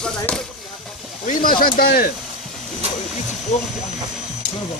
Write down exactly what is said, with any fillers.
Prima, Chantal.